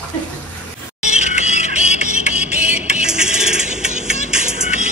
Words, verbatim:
(no speech)